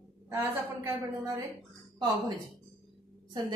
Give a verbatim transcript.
आज आपण काय बनवणार आहे? पावभाजी. संध्या